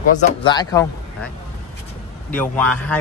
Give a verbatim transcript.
có rộng rãi không. Đấy. Điều hòa hai